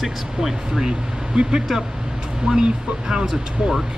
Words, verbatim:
six point three. We picked up twenty foot-pounds of torque